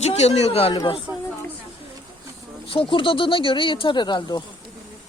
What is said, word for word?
Yanıyor galiba. Fokurdadığına göre yeter herhalde o.